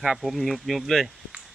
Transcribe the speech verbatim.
ครับผมยุบยุบเลย